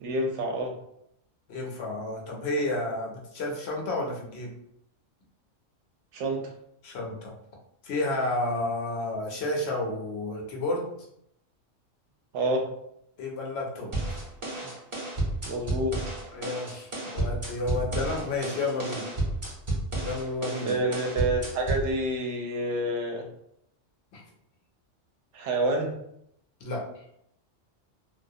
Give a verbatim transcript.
ينفع اه. ينفع اه. طب هي بتتشال في شنطة ولا في الجيب؟ شنطة. شنطة. فيها شاشة وكيبورد؟ اه. يبقى اللابتوب. مظبوط. ماشي هو ادانا ماشي يلا بينا. يلا بينا. آه، الحاجة دي آه، حيوان؟ لا.